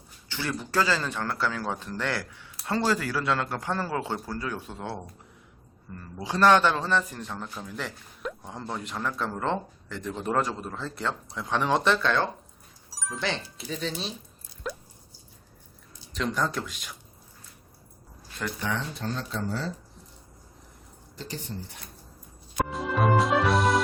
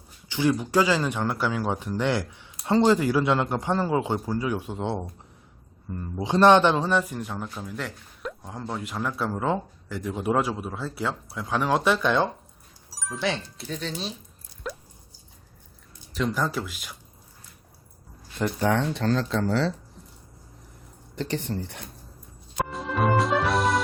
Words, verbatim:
줄이 묶여져 있는 장난감인 것 같은데 한국에서 이런 장난감 파는 걸 거의 본 적이 없어서 음, 뭐 흔하다면 흔할 수 있는 장난감인데 어, 한번 이 장난감으로 애들과 놀아줘 보도록 할게요. 과연 반응은 어떨까요? 루뱅 기대되니? 지금부터 함께 보시죠. 자, 일단 장난감을 뜯겠습니다.